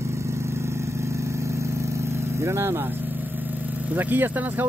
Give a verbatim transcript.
Mira nada más. Pues aquí ya están las jaulas.